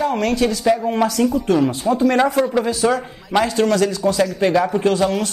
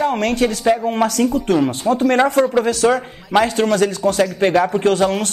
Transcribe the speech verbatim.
Geralmente eles pegam umas cinco turmas. Quanto melhor for o professor, mais turmas eles conseguem pegar, porque os alunos